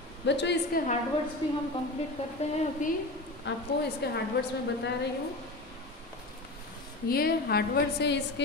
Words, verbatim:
बच्चों इसके हार्डवर्ड्स भी हम कंप्लीट करते हैं। अभी आपको इसके हार्डवर्ड्स में बता रही हूँ। ये हार्डवर्ड्स है इसके